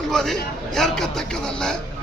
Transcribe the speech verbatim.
ஏற்கத்தக்கதல்ல.